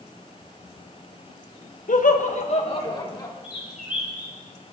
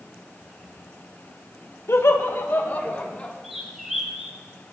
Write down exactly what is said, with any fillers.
(no speech)